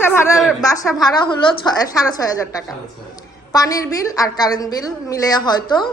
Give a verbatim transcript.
ভাড়ার বাসা ভাড়া হলো সাড়ে ছয় হাজার টাকা। পানির বিল আর কারেন্ট বিল মিলে হয়তো